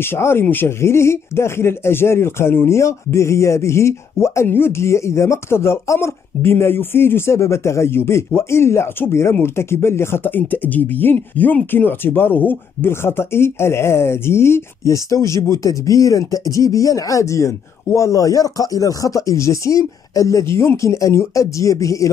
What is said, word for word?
إشعار مشغله داخل الأجال القانونية بغيابه، وأن يدلي إذا ما اقتضى الأمر بما يفيد سبب تغيبه، وإلا اعتبر مرتكبا لخطأ تأديبي يمكن اعتباره بالخطأ العادي يستوجب تدبيرا تأديبيا عاديا، ولا يرقى إلى الخطأ الجسيم الذي يمكن أن يؤدي به إلى